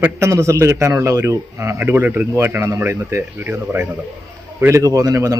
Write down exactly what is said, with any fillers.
പെട്ടെന്ന് റിസൾട്ട് കിട്ടാനുള്ള ഒരു അടിപൊളി ഡ്രിങ്കുമായിട്ടാണ് നമ്മുടെ ഇന്നത്തെ വീഡിയോ എന്ന് പറയുന്നത്. വീട്ടിലേക്ക് പോകുന്നതിന് മുമ്പ് നമ്മൾ